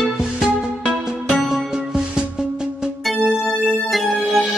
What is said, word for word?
(no speech)